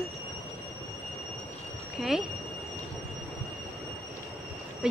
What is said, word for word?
Okay.